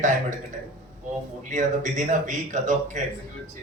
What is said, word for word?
Time എടുക്കണ്ടേ. അപ്പോൾ fully അത് വിതിൻ എ വീക്ക് അതൊക്കെ എക്സിക്യൂട്ട് ചെയ്ത്